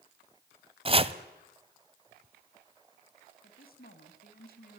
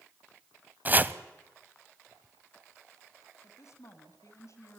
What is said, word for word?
At this moment, the engineer